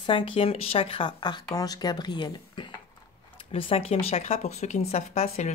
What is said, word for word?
Cinquième chakra, Archange Gabriel. Le cinquième chakra, pour ceux qui ne savent pas, c'est le